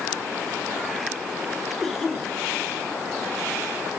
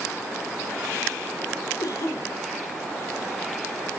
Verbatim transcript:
(no speech)